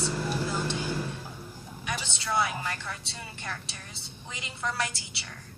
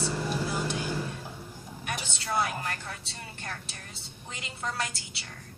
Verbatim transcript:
building. I was drawing my cartoon characters, waiting for my teacher.